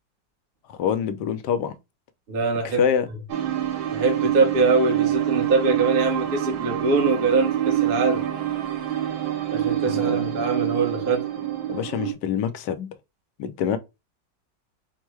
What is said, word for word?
خوان لبرون طبعا. لا انا احب كفايه. احب تابيا قوي، بالذات ان تابيا كمان يا عم كسب ليبرون وكمان في كاس العالم، عشان كاس العالم بتاع عامل هو اللي خد. يا باشا مش بالمكسب، بالدماء.